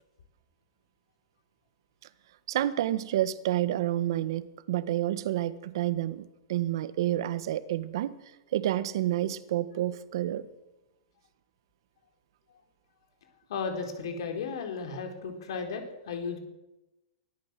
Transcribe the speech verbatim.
Sometimes just tied around my neck, but I also like to tie them in my hair as a headband. It adds a nice pop of color. Oh, that's great idea. I'll have to try that. I use